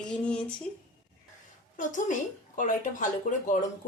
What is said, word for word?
নিয়েছি। প্রথমেই কড়াইটা ভালো করে গরম